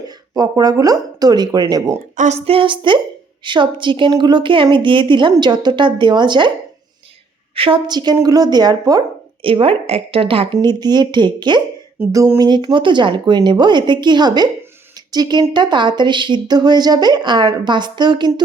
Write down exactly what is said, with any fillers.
পকোড়াগুলো তৈরি করে নেব। আস্তে আস্তে সব চিকেনগুলোকে আমি দিয়ে দিলাম যতটা দেওয়া যায়। সব চিকেনগুলো দেওয়ার পর এবার একটা ঢাকনি দিয়ে ঢেকে দু মিনিট মতো জাল করে নেব। এতে কি হবে, চিকেনটা তাড়াতাড়ি সিদ্ধ হয়ে যাবে আর ভাজতেও কিন্তু